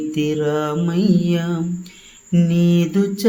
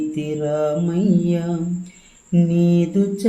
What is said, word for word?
రామయ్య నీదు